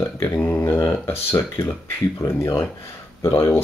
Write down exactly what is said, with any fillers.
getting uh, a circular pupil in the eye, but I also